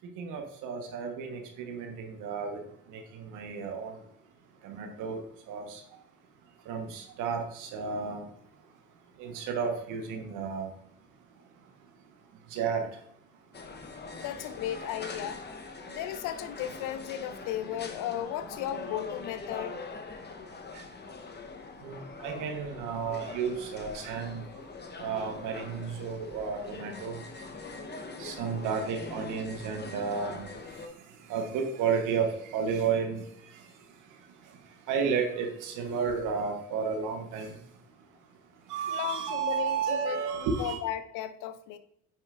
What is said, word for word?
Speaking of sauce, I have been experimenting uh, with making my uh, own tomato sauce from starch uh, instead of using uh, jarred. That's a great idea. There is such a difference in a flavor. Uh, what's your go-to method? Mm, I can uh, use uh, San uh, Marinzo uh, tomato, some garlic, onions, and uh, a good quality of olive oil. I let it simmer uh, for a long time. Long simmering is essential for that depth of flavor.